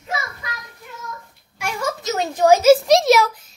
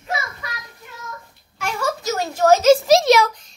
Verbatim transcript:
Go, Paw Patrol! I hope you enjoyed this video.